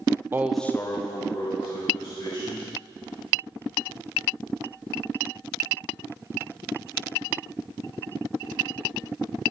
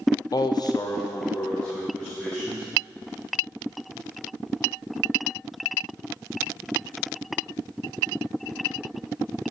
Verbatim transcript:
All sorrowful birds of the station.